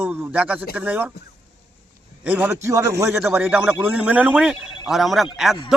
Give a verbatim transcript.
দেখা শিক্ষা নেই ওর এইভাবে কীভাবে হয়ে যেতে পারে এটা আমরা কোনোদিন মেনে নেব না। আর আমরা একদম